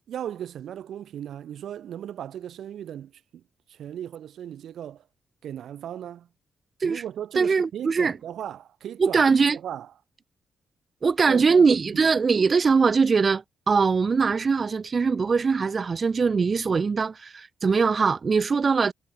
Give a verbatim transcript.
要一个什么样的公平呢？你说能不能把这个生育的权权利或者生理结构给男方呢？如果说这个但是是可以转不是？的话，可以我转移的感觉，话，我感觉你的你的想法就觉得，哦，我们男生好像天生不会生孩子，好像就理所应当，怎么样哈？你说到了。